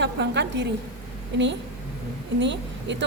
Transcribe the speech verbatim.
cabangkan diri ini, ini itu